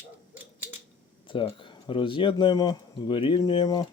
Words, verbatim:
Так, роз'єднуємо, вирівнюємо.